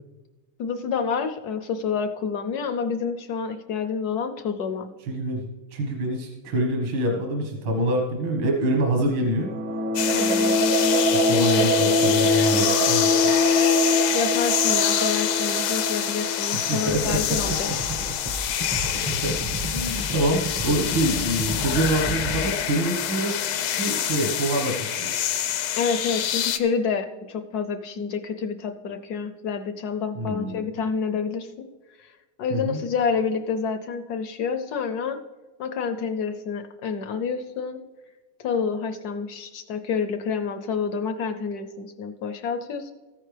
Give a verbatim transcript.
Sıvısı da var, e, sos olarak kullanılıyor ama bizim şu an ihtiyacımız olan toz olan. Çünkü ben, çünkü ben hiç köriyle bir şey yapmadığım için tam olarak bilmiyorum. Hep önüme hazır geliyor. Hı hı. İnşallah yaparsın. Yaparsın ya, seversin, yapabilirsin. Sana tarifin olacak. Tamam. Bu şey, köri yaptığımız köri üstünde şu şey, soğanla pişiyor. Evet evet, çünkü köri de çok fazla pişince kötü bir tat bırakıyor. Zerdeçaldan falan şöyle bir Hmm. tahmin edebilirsin. O Hı yüzden o hı. sıcağıyla birlikte zaten karışıyor. Sonra makarna tenceresini önüne alıyorsun. Tavuğu haşlanmış işte körili kremalı tavuğu da makarna tenceresinin içine boşaltıyorsun.